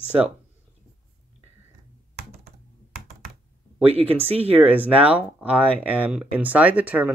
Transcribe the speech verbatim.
So what you can see here is now I am inside the terminal.